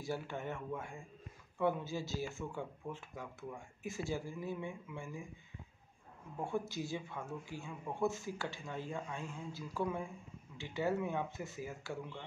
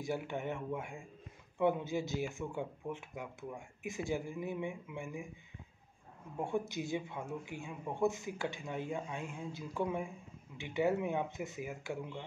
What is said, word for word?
Result आया हुआ है और मुझे जे एस ओ का पोस्ट प्राप्त हुआ है। इस जर्नी में मैंने बहुत चीज़ें फॉलो की हैं, बहुत सी कठिनाइयाँ आई हैं जिनको मैं डिटेल में आपसे शेयर करूंगा।